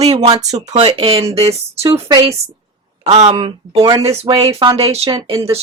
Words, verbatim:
want to put in this Too Faced um, Born This Way foundation in the